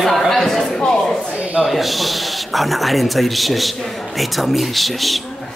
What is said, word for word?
I was just cold. Oh, yeah. Shh. Oh, no, I didn't tell you to shush. They told me to shush.